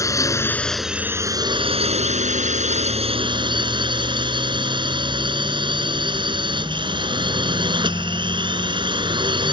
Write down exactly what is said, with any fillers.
(no speech)